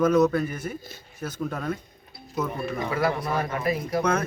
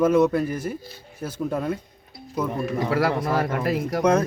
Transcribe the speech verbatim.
వాళ్ళు ఓపెన్ చేసి చేసుకుంటారని కోరుకుంటున్నాను.